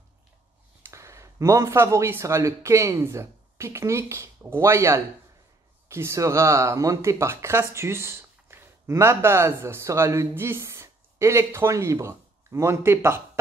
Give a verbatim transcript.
Mon favori sera le quinze Picnic Royal qui sera monté par Crastus. Ma base sera le dix Electron Libre monté par